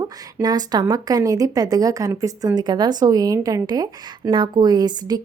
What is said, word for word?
నా స్టమక్ అనేది పెద్దగా కనిపిస్తుంది కదా, సో ఏంటంటే నాకు ఎసిడిక్